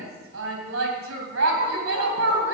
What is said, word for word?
I'd like to wrap you in a burrito.